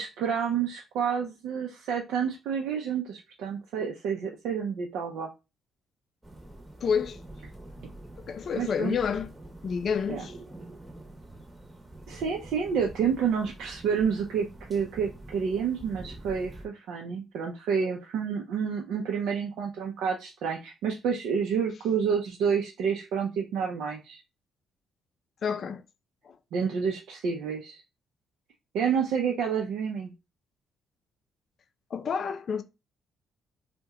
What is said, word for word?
esperámos quase sete anos para viver juntas, portanto, seis, seis, seis anos e tal, vá. Pois. Okay, foi, foi melhor, digamos. É. Sim, sim, deu tempo a nós percebermos o que é que, que, que queríamos, mas foi, foi funny. Pronto, foi, foi um, um, um primeiro encontro um bocado estranho. Mas depois juro que os outros dois, três foram tipo normais. Ok. Dentro dos possíveis. Eu não sei o que é que ela viu em mim. Opa! Não...